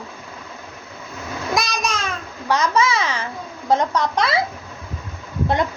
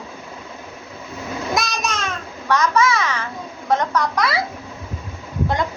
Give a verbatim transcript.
বাবা বলো পাপা বলো